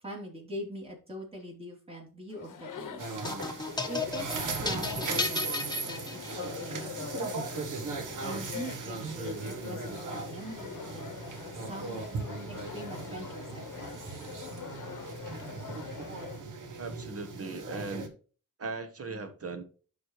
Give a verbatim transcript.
family gave me a totally different view of the world. It isn't flashy overnight, but it's also historical. And these pictures represent our empire, some extreme adventures across. Absolutely. And I actually have done